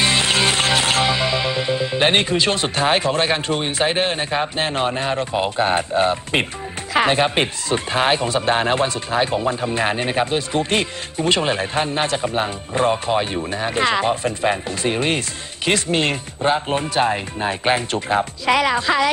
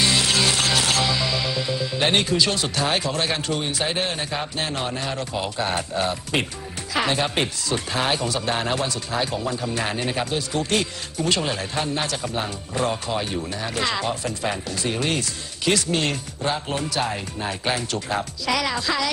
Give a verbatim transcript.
และนี่คือช่วงสุดท้ายของรายการ True Insider นะครับแน่นอนนะฮะเราขอโอกาสปิดนะครับปิดสุดท้ายของสัปดาห์นะวันสุดท้ายของวันทำงานเนี่ยนะครับด้วยสกู๊ปที่คุณผู้ชมหลายๆท่านน่าจะกำลังรอคอยอยู่นะฮะโดยเฉพาะแฟนๆของซีรีส์ Kiss Me รักล้นใจนายแกล้งจุ๊บครับใช่แล้วค่ะ